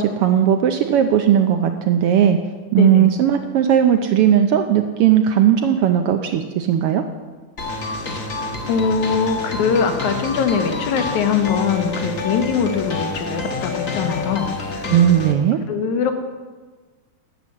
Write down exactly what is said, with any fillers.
방법을 시도해 보시는 것 같은데 음 네네. 스마트폰 사용을 줄이면서 느낀 감정 변화가 혹시 있으신가요? 어 그 아까 좀 전에 외출할 때 한번 그 비행기 모드로 외출을 해 봤다고 했잖아요. 음 네. 그렇